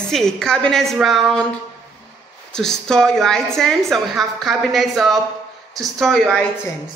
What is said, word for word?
see cabinets round to store your items, and we have cabinets up to store your items.